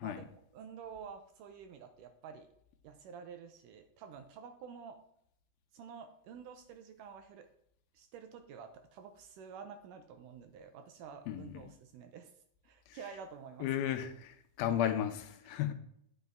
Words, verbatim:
はい、運動はそういう意味だとやっぱり痩せられるし、多分タバコもその運動してる時間は減るしてる時はタバコ吸わなくなると思うので、私は運動おすすめです。うん、嫌いだと思います。うー、頑張ります。